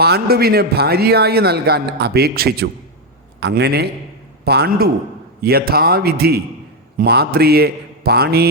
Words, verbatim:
പാണ്ഡുവിന് ഭാര്യയായി നൽകാൻ അപേക്ഷിച്ചു. അങ്ങനെ പാണ്ഡു യഥാവിധി മാദ്രിയെ പാണി